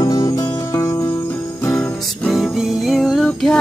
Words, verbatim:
'Cause baby, you look